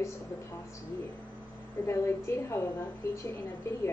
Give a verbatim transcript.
of the past year. Rebelo did, however, feature in a video